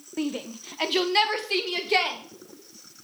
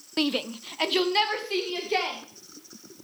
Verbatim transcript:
leaving, and you'll never see me again.